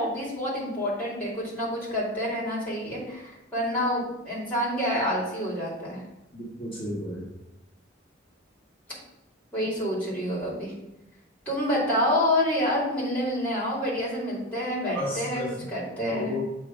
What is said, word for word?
Hobbies बहुत important है, कुछ ना कुछ करते रहना चाहिए, वरना इंसान क्या है, आलसी हो जाता है। वही सोच रही हो अभी। तुम बताओ, और यार मिलने मिलने आओ, बढ़िया से मिलते हैं, बैठते बस हैं, बस कुछ करते हैं। वो